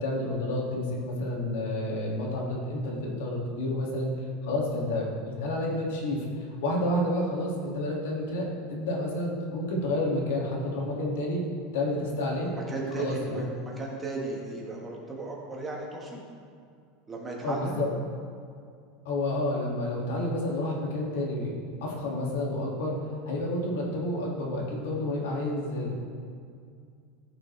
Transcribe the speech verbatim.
تعمل أوردرات، تمسك مثلًا المطعم ده ت أنت اللي تقدر تديره مثلًا، خلاص فأنت بيتقال عليك دلوقتي شيف، واحدة، واحدة بقى خلاص أنت بدل ما تعمل كده، تبدأ مثلًا ممكن تغيّر المكان، حتى تروح مكان تاني تعمل test عليه، مكان تاني خلاص م أنت مكان تاني يبقى مرتّبه أكبر يعني تقصد؟ لمّا آه يتعلّم؟ بالضبط. هو آه، لمّا لو اتعلّم مثلًا وراح مكان تاني أفخم مثلًا وأكبر، هيبقى برضه مرتّبه أكبر، وأكيد برضه هيبقى عايز ال